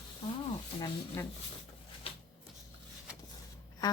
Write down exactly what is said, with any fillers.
อ๋อนั่นนั่น